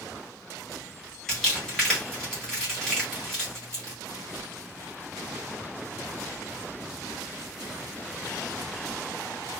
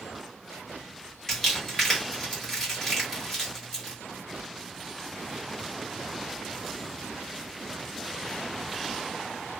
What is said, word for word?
(no speech)